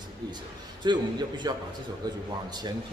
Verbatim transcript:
历史，所以我们就必须要把这首歌曲往前听。